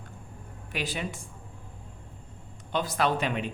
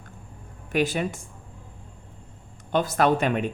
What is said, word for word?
Patients of South America.